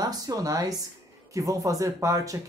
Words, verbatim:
nacionais que vão fazer parte aqui